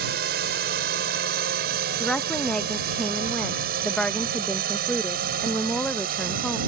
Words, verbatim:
The rustling magnets came and went. The bargains had been concluded, and Romola returned home.